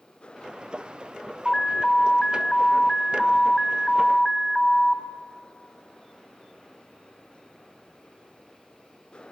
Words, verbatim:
(no speech)